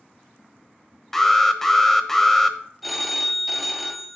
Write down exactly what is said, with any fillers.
(no speech)